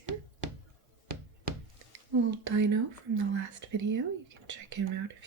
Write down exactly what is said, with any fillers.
A little dino from the last video. You can check him out if